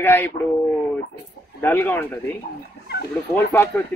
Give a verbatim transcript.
ఇప్పుడు డల్ గా ఉంటది. ఇప్పుడు ఫోల్ పాక్స్ వచ్చి